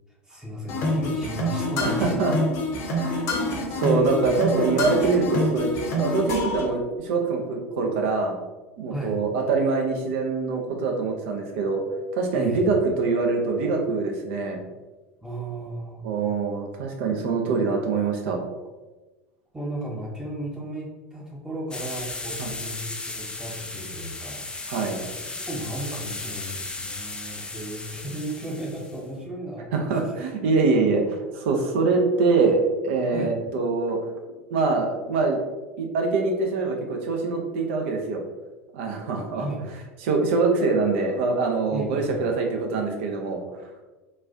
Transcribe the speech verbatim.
すいません。そう、だから確かに言われてみると、それ、どっちかというと小学校の頃から、もうはい。こう当たり前に自然のことだと思ってたんですけど、確かに美ええ。学と言われると美学ですね。ああ。おー、確かにその通りだなと思いました。こうなんか負けを認めたところから、こうはい。自分の実績をスタートするというか、はい。そういうのもあるかもしれないですね。へえ、そういう考え方面白いなと思って。いえいえいえ、そう、それで、はい。えーっと、まあ、まあ、いありていに言ってしまえば結構調子乗っていたわけですよ。あの、はい。小小学生なんで、まあ、あの、ご容赦ええええ。くださいということなんですけれども、